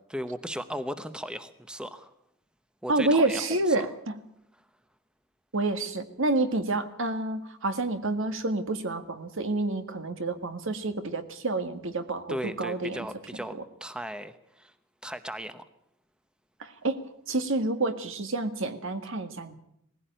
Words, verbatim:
对，我不喜欢，哦，我很讨厌红色，我哦，最讨我也厌红色。是，我也是。那你比较，嗯，好像你刚刚说你不喜欢黄色，因为你可能觉得黄色是一个比较跳眼、比较饱和度对对，比高的颜色较比较偏多。太太扎眼了。哎，其实如果只是这样简单看一下，